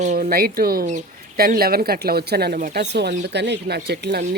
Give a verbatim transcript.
Night ten లెవెన్కి అట్లా వచ్చాను అనమాట. సో అందుకని ఇక నా చెట్లు అన్నీ